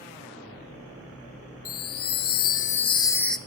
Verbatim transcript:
(no speech)